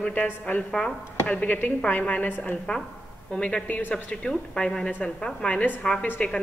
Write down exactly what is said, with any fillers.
it as alpha, I'll be getting pi minus alpha. Omega t you substitute, pi minus alpha, minus half is taken